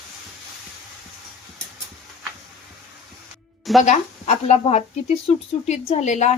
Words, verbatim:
बघा आपला भात किती सुटसुटीत झालेला आहे.